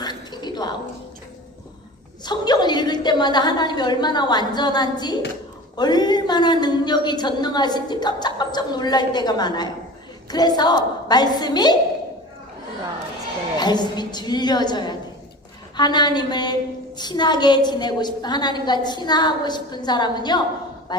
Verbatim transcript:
바뀌기도 하고. 성경을 읽을 때마다 하나님이 얼마나 완전한지, 얼마나 능력이 전능하신지 깜짝깜짝 놀랄 때가 많아요. 그래서 말씀이 말씀이 들려져야 돼. 하나님을 친하게 지내고 싶은, 하나님과 친하고 싶은 사람은요